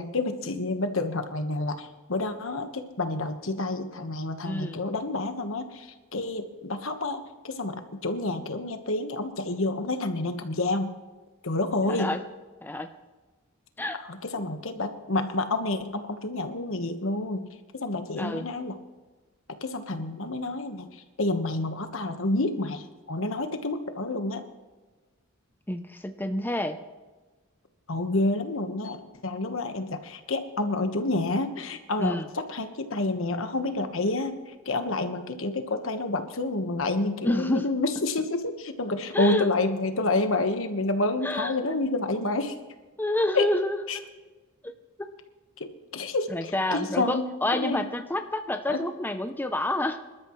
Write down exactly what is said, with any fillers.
cái chị Nhi mới tường thuật này nè, là bữa đó cái bà này đòi chia tay thằng này, mà thằng này Ừ. kiểu đánh bả xong á, cái bà khóc á, cái xong mà chủ nhà kiểu nghe tiếng, cái ổng chạy vô, ổng thấy thằng này đang cầm dao. Trời đất Trời ơi. ơi, trời ơi. Ờ, cái xong rồi cái bà, mà mà ông này ông ông chủ nhà cũng người Việt luôn, cái xong bà chị em mới Ừ. nói là, cái xong thằng nó mới nói là bây giờ mày mà bỏ tao là tao giết mày. Ồ, nó nói tới cái mức độ đó luôn á. Ừ, sao kinh thế. Ồ, ghê lắm luôn á. Rồi lúc đó em sợ, cái ông nội chủ nhà á, ông nội Ừ. chắp hai cái tay nè, ông không biết lạy á, cái ông lạy mà cái kiểu cái cổ tay nó quặp xuống, mà lạy như kiểu mấy đứa ông kêu, ôi tôi lạy mày, tôi lạy mày, mày làm ơn tha cho nó đi, tôi lạy mày. cái, cái, Rồi cái sao rồi có, xong ủa nhưng mà tôi thắc mắc là tới lúc này vẫn chưa bỏ hả?